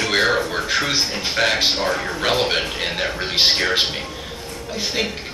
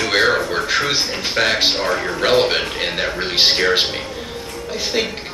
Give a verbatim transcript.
new era where truth and facts are irrelevant, and that really scares me. I think